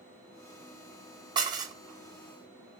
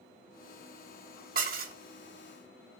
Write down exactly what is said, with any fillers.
(no speech)